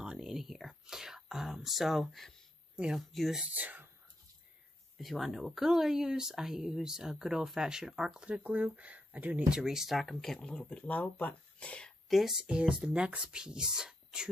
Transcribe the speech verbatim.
on in here. Um, so, you know, used, if you want to know what glue I use, I use a good old-fashioned Arclita glue. I do need to restock. I'm getting a little bit low, but this is the next piece